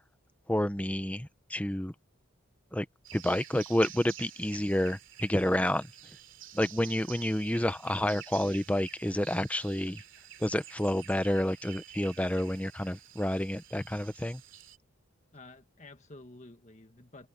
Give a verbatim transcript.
for me to like to bike? Like would would it be easier to get around? Like when you when you use a, a higher quality bike, is it actually does it flow better? Like does it feel better when you're kind of riding it, that kind of a thing? Uh, absolutely. But